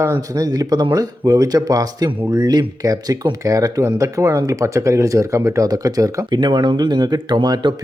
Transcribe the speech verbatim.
എന്താണെന്ന് വെച്ചാൽ ഇതിലിപ്പോൾ നമ്മൾ വേവിച്ച പാസ്തയും ഉള്ളിയും ക്യാപ്സിക്കും ക്യാരറ്റും എന്തൊക്കെ വേണമെങ്കിൽ പച്ചക്കറികൾ ചേർക്കാൻ പറ്റുമോ അതൊക്കെ ചേർക്കാം. പിന്നെ വേണമെങ്കിൽ നിങ്ങൾക്ക് ടൊമാറ്റോ